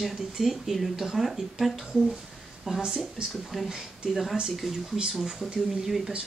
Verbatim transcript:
d'été et le drap est pas trop rincé, parce que le problème des draps c'est que du coup ils sont frottés au milieu et pas sur